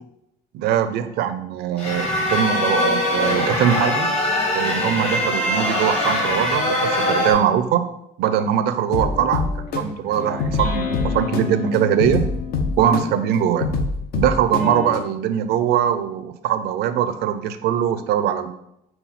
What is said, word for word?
ده بيحكي عن آه، فيلم آه، كفيلم حربي. ان هم دخلوا النادي جوه حصان طروادة، وقصه تاريخيه معروفه. بدأ ان هم دخلوا جوه القلعه، كان حصان طروادة ده حصان حصان كبير جدا كده هديه، وهم مستخبيين جواه. دخلوا دمروا بقى الدنيا جوه، وفتحوا البوابه ودخلوا الجيش كله واستولوا على